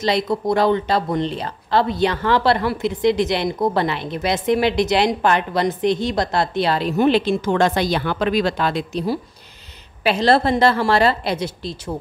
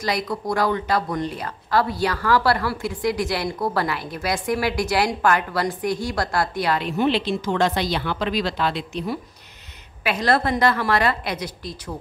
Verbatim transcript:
सिलाई को पूरा उल्टा बुन लिया। अब यहाँ पर हम फिर से डिजाइन को बनाएंगे। वैसे मैं डिजाइन पार्ट वन से ही बताती आ रही हूँ, लेकिन थोड़ा सा यहाँ पर भी बता देती हूँ। पहला फंदा हमारा एज स्टिच हो,